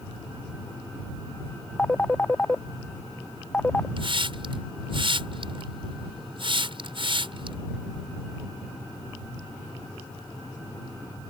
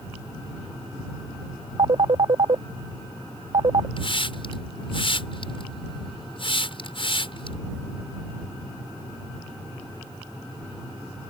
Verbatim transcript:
(no speech)